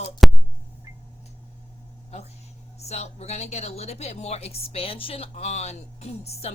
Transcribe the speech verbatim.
Okay, so we're going to get a little bit more expansion on some